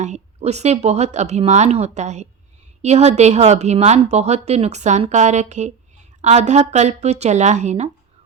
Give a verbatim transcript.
है, उसे बहुत अभिमान होता है। यह देह अभिमान बहुत नुकसानकारक है। आधा कल्प चला है ना,